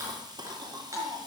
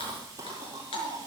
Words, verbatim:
(no speech)